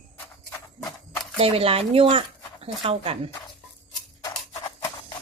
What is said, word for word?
ได้เวลายั่วให้เข้ากัน